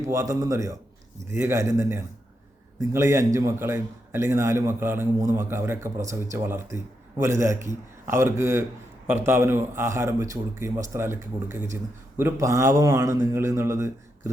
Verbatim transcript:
പോകാത്തതെന്നറിയോ? ഇതേ കാര്യം തന്നെയാണ്. നിങ്ങൾ ഈ അഞ്ച് മക്കളെയും അല്ലെങ്കിൽ നാല് മക്കളാണെങ്കിൽ മൂന്ന് മക്കൾ അവരൊക്കെ പ്രസവിച്ച് വളർത്തി വലുതാക്കി അവർക്ക് ഭർത്താവിന് ആഹാരം വെച്ച് കൊടുക്കുകയും വസ്ത്രം അലക്കി കൊടുക്കുകയൊക്കെ ചെയ്യുന്നു ഒരു പാവമാണ് നിങ്ങൾ എന്നുള്ളത്